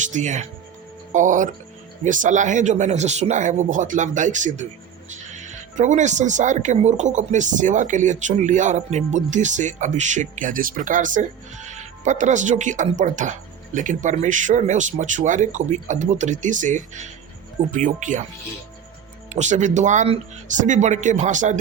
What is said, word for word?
पहुँचती हैं और वे सलाहें जो मैंने उनसे सुना है वो बहुत लाभदायक सिद्ध हुई। प्रभु ने इस संसार के मूर्खों को अपनी सेवा के लिए चुन लिया और अपनी बुद्धि से अभिषेक किया। जिस प्रकार से पतरस जो कि अनपढ़ था, लेकिन परमेश्वर ने उस मछुआरे को भी अद्भुत रीति से उपयोग किया, उसे विद्वान से भी बढ़ के भाषा